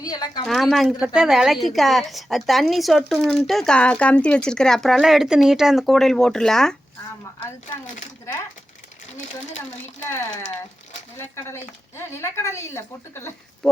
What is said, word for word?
ஆமாங்க, இப்போ தான் விலைக்கு க தண்ணி சொட்டுன்ட்டு க கமுத்தி வச்சுருக்கிறேன். அப்புறம்லாம் எடுத்து நீட்டாக அந்த கூடையில் போட்டுடலாம். ஆமாம், அதுதான் அங்கே வச்சுருக்கிறேன். இன்றைக்கி வந்து நம்ம வீட்டில் நிலக்கடலை நிலக்கடலை இல்லை பொட்டுக்கடலை